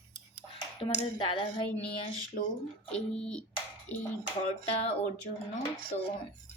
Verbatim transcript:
তোমাদের দাদা ভাই নিয়ে আসলো এই এই ঘরটা ওর জন্য। তো